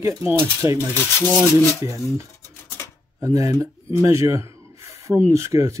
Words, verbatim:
Get my tape measure, slide in at the end, and then measure from the skirting